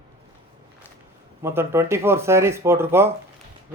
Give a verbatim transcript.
மொத்தம் twenty four saris போட்டிருக்கோம்.